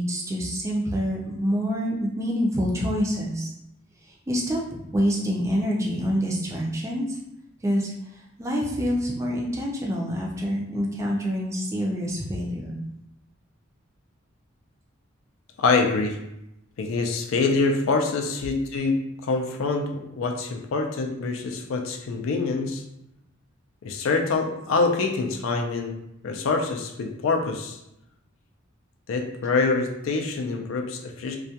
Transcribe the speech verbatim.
leads to simpler, more meaningful choices. You stop wasting energy on distractions because life feels more intentional after encountering serious failure. I agree, because failure forces you to confront what's important versus what's convenience. You start al- allocating time and resources with purpose. That prioritization improves efficiency